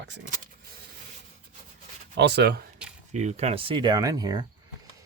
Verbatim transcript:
Also, if you kind of see down in here,